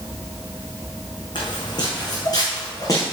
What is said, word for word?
(no speech)